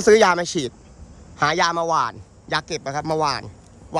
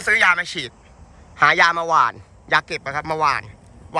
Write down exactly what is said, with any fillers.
ซื้อยามาฉีดหายามาหว่านยาเก็บนะครับมาหว่าน